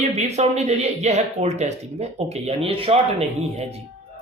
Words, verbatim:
ये beep sound नहीं दे रही है, यह है कोल्ड टेस्टिंग में ओके, यानी ये शॉर्ट नहीं है जी।